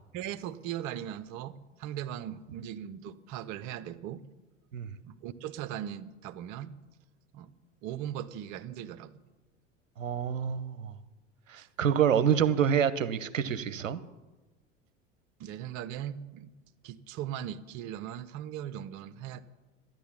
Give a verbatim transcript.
계속 뛰어다니면서 상대방 움직임도 파악을 해야 되고, 음. 공 쫓아다니다 보면 어, 오 분 버티기가 힘들더라고. 어, 그걸 어느 정도 해야 좀 익숙해질 수 있어? 내 생각엔 기초만 익히려면 삼 개월 정도는 해야